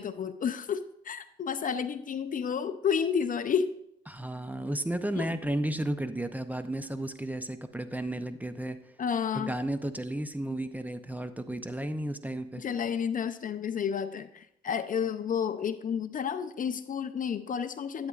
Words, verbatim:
कपूर मसाले की किंग थी वो, क्वीन थी सॉरी। हाँ, उसने तो नया ट्रेंड ही शुरू कर दिया था, बाद में सब उसके जैसे कपड़े पहनने लग गए थे। और हाँ, गाने तो चल ही इसी मूवी के रहे थे, और तो कोई चला ही नहीं उस टाइम पे। चला ही नहीं था उस टाइम पे, सही बात है। अ, अ, वो एक वो था ना, स्कूल नहीं कॉलेज फंक्शन